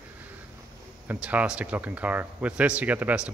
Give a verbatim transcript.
Fantastic looking car. With this, you get the best of